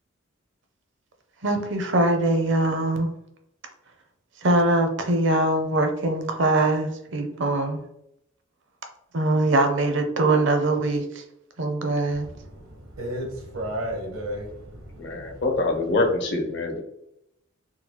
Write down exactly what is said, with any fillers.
Happy Friday, y'all. Shout out to y'all working class people. Uh, y'all made it through another week. Congrats. It's Friday. Man, fuck all this working shit, man.